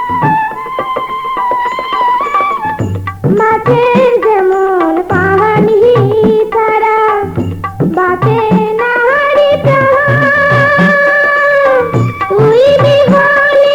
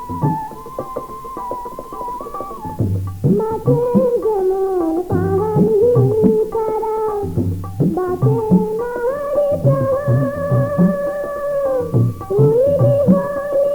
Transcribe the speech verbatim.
মাছের যেমন পাহাড়ি তারা বাতে নাহারি প্রাণ তুই